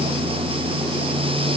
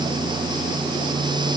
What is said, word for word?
(no speech)